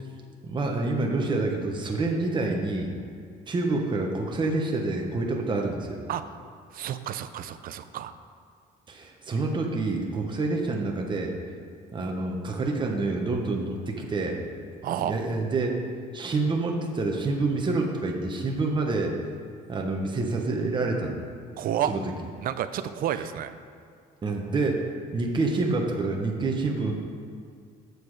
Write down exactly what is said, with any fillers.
まあ、今ロシアだけど、ソ連時代に中国から国際列車で越えたことあるんですよ。あ、そっかそっかそっかそっか。その時、国際列車の中で、あの、係官のようにどんどん乗ってきて、いやいやあで、新聞持ってったら新聞見せろとか言って、新聞まであの見せさせられたの、あ、怖っ。その時。なんかちょっと怖いですね。うんで、日経新聞とか日経新聞